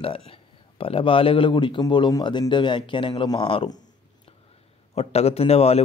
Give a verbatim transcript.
പല പാലുകൾ കുടിക്കുമ്പോഴും അതിൻ്റെ വ്യാഖ്യാനങ്ങൾ മാറും. ഒട്ടകത്തിൻ്റെ പാല്